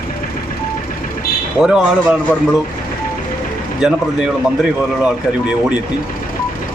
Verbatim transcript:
ഓരോ ആൾ മരണപ്പെടുമ്പോഴും ജനപ്രതിനിധികളും മന്ത്രി പോലുള്ള ആൾക്കാർ ഇവിടെ ഓടിയെത്തി